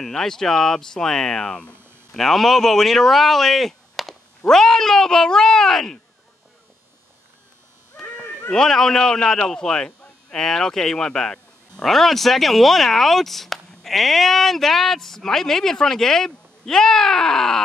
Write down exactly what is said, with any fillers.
Nice job, slam. Now Mobo, we need a rally. Run, Mobo, run! One, oh no, not double play. And okay, he went back. Runner on second, one out. And that's, might maybe in front of Gabe. Yeah!